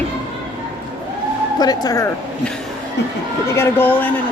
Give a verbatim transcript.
Put it to her. You got a goal in and